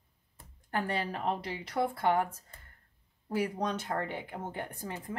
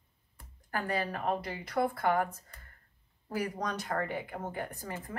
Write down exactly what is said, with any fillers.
and then I'll do twelve cards with one tarot deck, and we'll get some information.